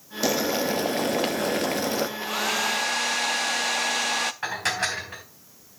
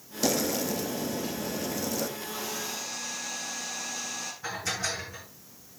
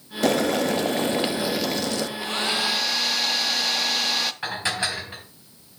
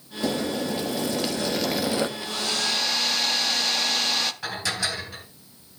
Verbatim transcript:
(no speech)